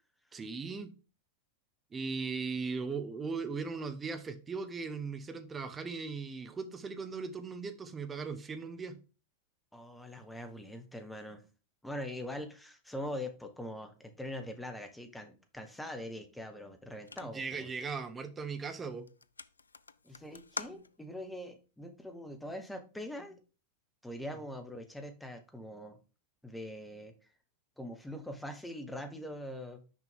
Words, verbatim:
Sí. Y hu- hu- hubieron unos días festivos que me hicieron trabajar y, y justo salí con doble turno un día, entonces me pagaron cien un día. Oh, la wea pulenta, hermano. Bueno, igual somos de- pues, como en términos de plata, ¿cachai? Can- cansada de quedar, pero reventado, pues, Llega, como. llegaba muerto a mi casa, po. ¿Y sabéis qué? Yo creo que dentro como de todas esas pegas, podríamos aprovechar esta como de como flujo fácil, rápido